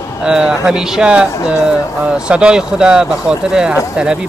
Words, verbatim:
همیشه صدای خود به خاطر حق طلبی